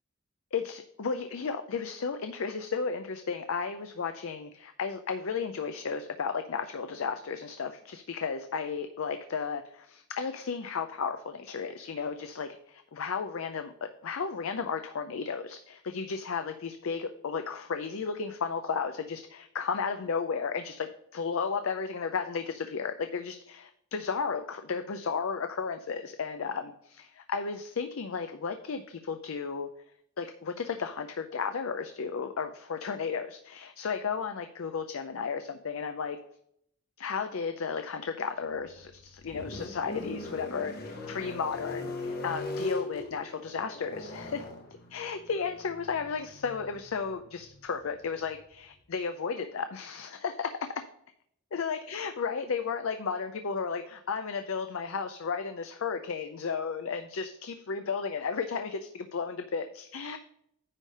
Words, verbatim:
It's well, you you know, it was so interest it's so interesting. I was watching I l I really enjoy shows about, like, natural disasters and stuff just because I like the I like seeing how powerful nature is, you know, just, like, how random uh, how random are tornadoes? Like, you just have, like, these big, like, crazy looking funnel clouds that just come out of nowhere and just, like, blow up everything in their path and they disappear. Like, they're just bizarre occur they're bizarre occurrences, and, um, I was thinking, like, what did people do like, what did, like, the hunter-gatherers do, or for tornadoes? So I go on, like, Google Gemini or something, and I'm like, how did the, like, hunter-gatherers, s you know, societies, whatever, pre-modern, um, deal with natural disasters? The answer was I was, like, so it was so just perfect. It was like, they avoided them. Like, right? They weren't like modern people who are like, "I'm gonna build my house right in this hurricane zone and just keep rebuilding it every time it gets, like, blown to bits."